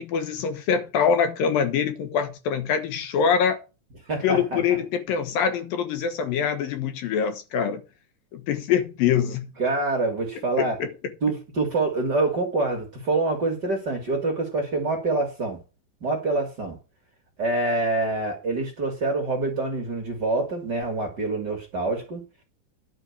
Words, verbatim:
em posição fetal na cama dele, com o quarto trancado, e chora pelo, por ele ter pensado em introduzir essa merda de multiverso, cara. Eu tenho certeza. Cara, vou te falar. tu, tu falou, eu concordo. Tu falou uma coisa interessante. Outra coisa que eu achei mó apelação. Mó apelação. É, eles trouxeram o Robert Downey júnior de volta, né? Um apelo nostálgico.